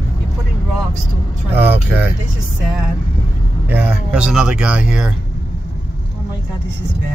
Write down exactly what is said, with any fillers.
You put in rocks to try oh, to okay. keep it. This is sad. Yeah, oh. There's another guy here. Oh my God, this is bad.